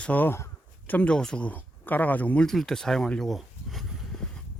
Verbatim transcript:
그래서 점적호수 깔아가지고 물 줄 때 사용하려고